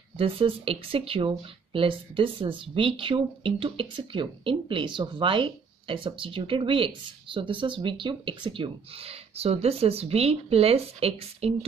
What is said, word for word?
This is x cube plus this is v cube into x cube. In place of y, I substituted vx. So this is v cube x cube. So this is v plus x into